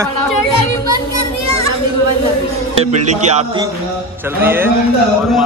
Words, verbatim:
ये बिल्डिंग की आरती चल रही है और